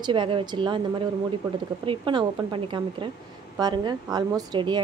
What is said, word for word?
வச்சு வேக வச்சிடலாம். இந்த மாதிரி ஒரு மூடி போட்டதுக்கப்புறம் இப்போ நான் ஓப்பன் பண்ணி காமிக்கிறேன். பாருங்கள், ஆல்மோஸ்ட் ரெடி